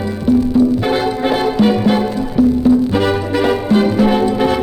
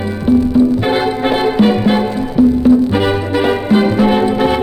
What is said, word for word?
(no speech)